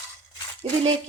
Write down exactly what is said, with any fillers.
ഇതിലേക്ക്